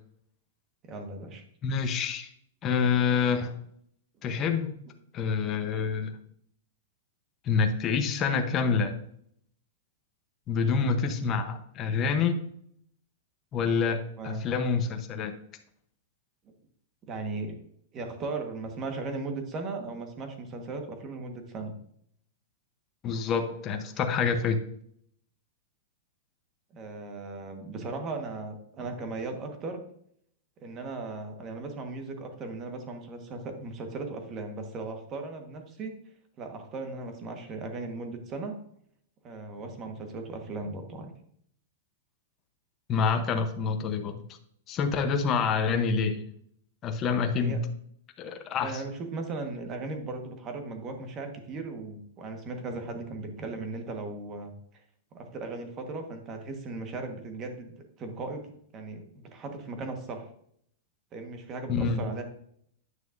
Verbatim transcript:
يلا يا باشا. ماشي. أه... تحب أه... إنك تعيش سنة كاملة بدون ما تسمع أغاني، ولا تمام. أفلام ومسلسلات؟ يعني يختار ما اسمعش اغاني لمده سنه او ما اسمعش مسلسلات وافلام لمده سنه. بالظبط، يعني تختار حاجة فين. أه بصراحه انا انا كميال اكتر ان انا انا يعني بسمع ميوزك اكتر من ان انا بسمع مسلسلات مسلسلات وافلام. بس لو اختار انا بنفسي، لا اختار ان انا ما اسمعش اغاني لمده سنه. أه واسمع مسلسلات وافلام برضه عادي. معاك أنا في النقطة دي برضه. بس أنت هتسمع أغاني ليه؟ أفلام أكيد. يعني آه، يعني انا أحسن. بشوف مثلا الاغاني برضه بتحرك من جواك مشاعر كتير و... وانا سمعت كذا حد كان بيتكلم ان انت لو وقفت الاغاني لفتره فانت هتحس ان مشاعرك بتتجدد تلقائي وبت... يعني بتتحط في مكانها الصح. فاهم؟ مش في حاجه بتاثر مم. عليها.